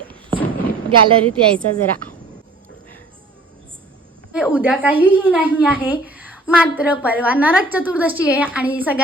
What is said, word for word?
गॅलरीत यायचा जरा. उद्या काहीही नाही आहे, मात्र परवा नरक चतुर्दशी आहे आणि सगळ्या